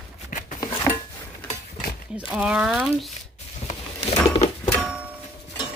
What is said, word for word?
his arms.